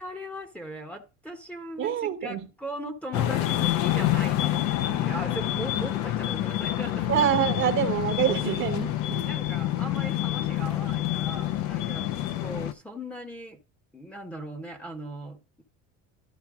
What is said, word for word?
されますよね。私もね別にえ、学校の友達好きじゃないかもって感じで、あ、ちょっともう、もっと書いちゃったごめんなさい。ああ、でもわかりますね。なんかあんまり話が合わないから、なんかこうそんなになんだろうね、あの